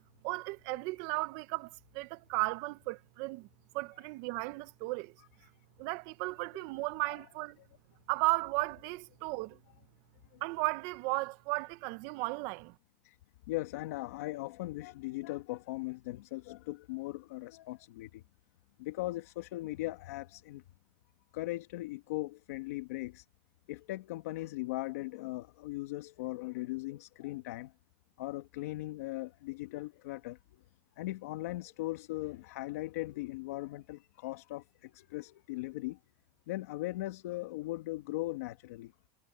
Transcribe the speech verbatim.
Or if every cloud wake up displayed a carbon footprint footprint behind the storage, that people could be more mindful about what they store and what they watch, what they consume online. Yes, and uh, I often wish digital performance themselves took more uh, responsibility. Because if social media apps encouraged eco friendly breaks, if tech companies rewarded uh, users for reducing screen time or cleaning uh, digital clutter, and if online stores uh, highlighted the environmental cost of express delivery, then awareness uh, would grow naturally.